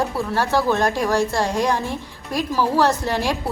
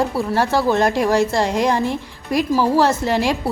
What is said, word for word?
पुरणाचा गोळा ठेवायचा आहे आणि पीठ मऊ असल्याने